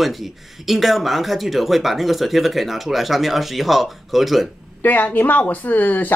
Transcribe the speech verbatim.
问题，应该要马上开记者会，把那个 certificate 拿出来，上面二十一号核准。对啊，你骂我是小。